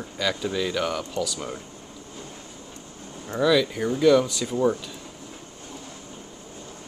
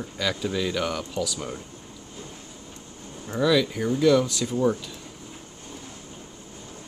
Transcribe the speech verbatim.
activate uh, pulse mode. Alright, here we go. Let's see if it worked.